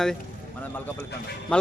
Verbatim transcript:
అది మన మల్కపల్లి తండ.